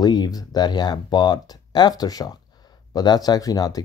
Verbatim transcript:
believed that he had bought Aftershock, but that's actually not the